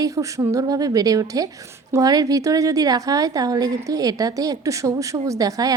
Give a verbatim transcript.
খুব সুন্দরভাবে বেড়ে ওঠে। ঘরের ভিতরে যদি রাখা হয় তাহলে কিন্তু এটাতে একটু সবুজ সবুজ দেখায়।